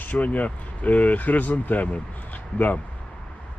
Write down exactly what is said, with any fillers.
вирощування е, хризантеми. Да.